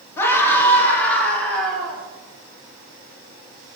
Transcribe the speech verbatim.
(no speech)